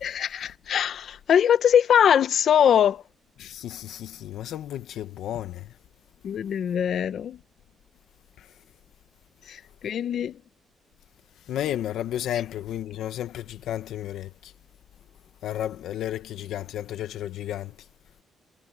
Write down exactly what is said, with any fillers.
Ma di quanto sei falso? Sì, sì, sì, sì, ma sono bugie buone. Non è vero. Quindi, Ma io mi arrabbio sempre, quindi sono sempre giganti le mie orecchie. Arrab- le orecchie giganti, tanto già ce l'ho giganti.